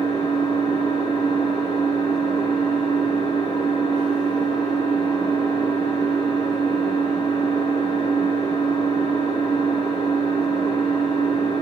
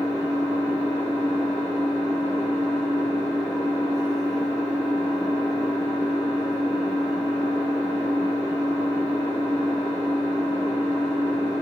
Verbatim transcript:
(no speech)